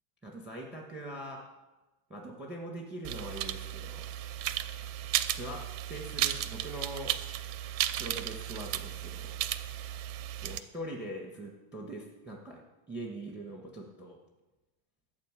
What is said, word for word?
あと在宅は、まあ、どこでもできるのはいいんですけど、座ってする、僕の仕事で座ってですけど、もう一人でずっとです、なんか家にいるのもちょっと